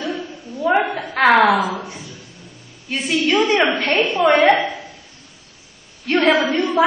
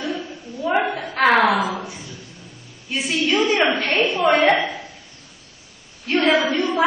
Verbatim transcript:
Work out. You see, you didn't pay for it. You have a new body.